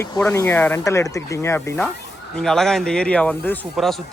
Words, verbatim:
கூட நீங்கள் ரெண்டல் எடுத்துக்கிட்டீங்க அப்படின்னா நீங்கள் அழகாக இந்த ஏரியா வந்து சூப்பராக சுற்றி